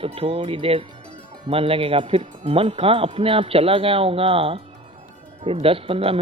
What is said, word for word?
तो थोड़ी देर मन लगेगा, फिर मन कहाँ अपने आप चला गया होगा, फिर दस पंद्रह मिनट